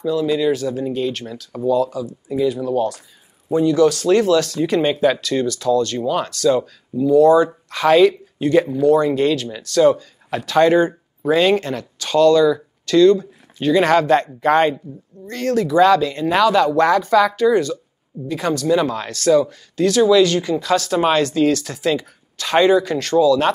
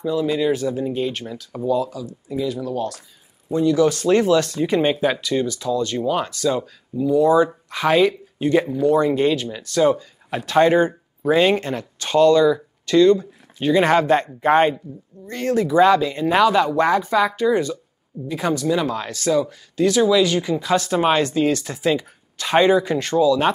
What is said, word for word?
millimeters of an engagement of wall of engagement of the walls. When you go sleeveless, you can make that tube as tall as you want. So more height, you get more engagement. So a tighter ring and a taller tube, you're going to have that guide really grabbing, and now that wag factor is becomes minimized. So these are ways you can customize these to think tighter control. And that's